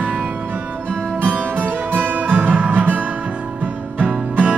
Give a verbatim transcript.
(no speech)